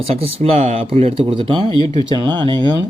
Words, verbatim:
சக்ஸஸ்ஃபுல்லாக அப்ரூவல் எடுத்து கொடுத்துட்டோம். யூடியூப் சேனலாக அநேகம்